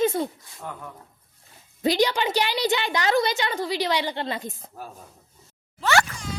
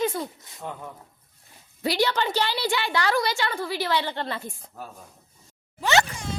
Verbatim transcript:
હા હા વિડિયો પણ ક્યાંય નહીં જાય, દારૂ વેચાણ તું વિડિયો વાયરલ કરી નાખીશ. હા હા